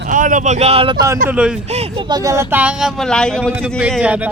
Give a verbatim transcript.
Ah, napag-aalataan tuloy. Napag-aalataan ka, malayo ka magsisiya.